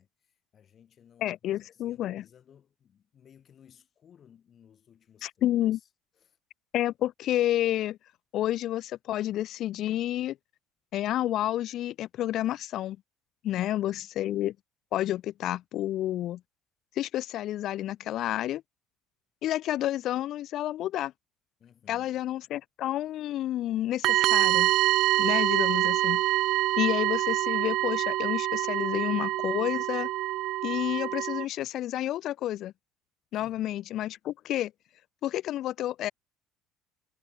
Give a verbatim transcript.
A gente não É, isso parece que anda é. pisando meio que no escuro nos últimos Sim. tempos. É, porque hoje você pode decidir, eh, ah, o auge é programação, né, você pode optar por se especializar ali naquela área, e daqui a dois anos ela mudar. Ela Uhum. já não ser tão necessária, né, digamos assim. E aí você se vê: "Poxa, eu me especializei em uma coisa, e eu preciso me especializar em outra coisa, Uhum. novamente, mas por quê? Por que que eu não vou ter o eh"